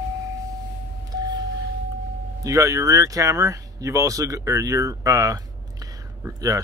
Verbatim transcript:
You got your rear camera. You've also got, or your uh, yeah,